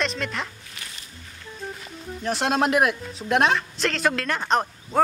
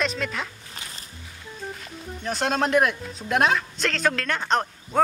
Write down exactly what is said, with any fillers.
test meet ha? Nya sa naman direk? Sugda na? Sige, sugdi na. Oh,